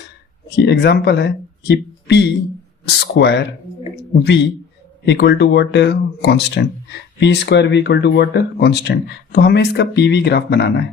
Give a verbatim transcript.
कि एग्जाम्पल है कि p square v equal to what constant, p square v equal to what constant. तो हमें इसका पीवी ग्राफ बनाना है।